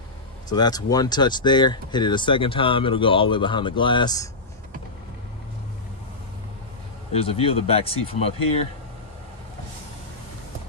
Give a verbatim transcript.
So that's one touch there. Hit it a second time, it'll go all the way behind the glass. There's a view of the back seat from up here.